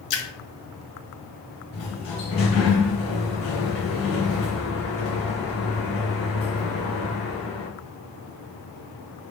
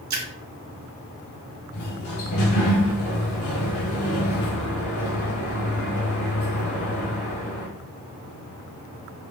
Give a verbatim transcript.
(no speech)